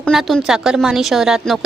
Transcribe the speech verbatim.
कोकणातून चाकरमानी शहरात नोकरी